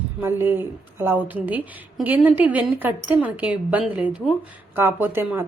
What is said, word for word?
మళ్ళీ అలా అవుతుంది. ఇంకేంటంటే ఇవన్నీ కడితే మనకి ఇబ్బంది లేదు, కాకపోతే మాత్రం